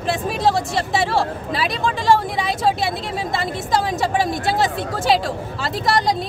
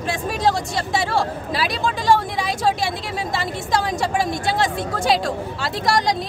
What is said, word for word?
Press meet లో వచ్చి చెప్తారు నడిబొడ్డులో ఉంది రాయచోటి అందుకే మేము దానికి ఇస్తామని చెప్పడం నిజంగా సిగ్గుచేటు. అధికారుల